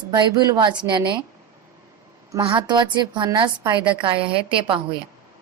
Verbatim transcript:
Bible वाचण्याने महत्वाचे पन्नास फायदे काय आहे ते पाहूया.